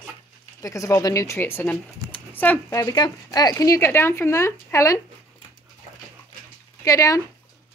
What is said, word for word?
because of all the nutrients in them. So there we go. Uh, can you get down from there, Helen? Go down.